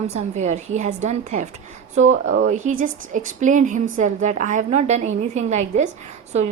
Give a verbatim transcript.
somewhere, he has done theft. So uh, he just explained himself that I have not done anything like this. So